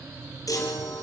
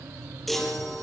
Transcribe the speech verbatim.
(no speech)